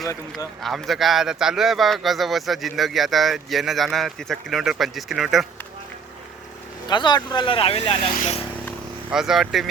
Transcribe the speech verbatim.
तुमचं आमचं काय आता चालू आहे बघा कसं बसं जिंदगी आता येणं जाणं तीस किलोमीटर पंचवीस किलोमीटर कसं वाटून राहिलं रावेला आल्यानंतर असं वाटते.